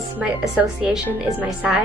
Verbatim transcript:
My association is my side.